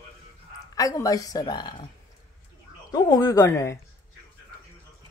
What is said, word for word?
아이고 맛있어라. 또 고기 가네.